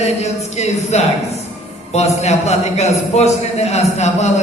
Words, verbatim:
Ленінський ЗАГС. После оплаты госпошлины основала